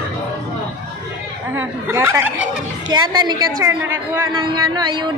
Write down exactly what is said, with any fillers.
Ah, gata. Si ata ni Katser nakakuha ng ano, ayun.